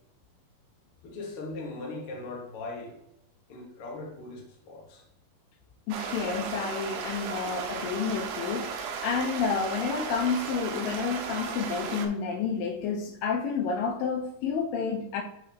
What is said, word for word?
which is something money cannot buy in crowded tourist spots. Yes, I am uh, agreeing with you. And uh, whenever it comes to whenever it comes to boating in Naini Lake, is I feel one of the few paid activities